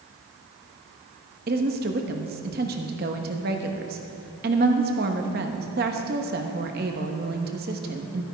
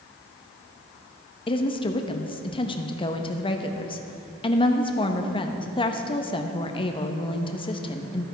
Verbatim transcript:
It is Mister Wickham's intention to go into the regulars, and among his former friends there are still some who are able and willing to assist him in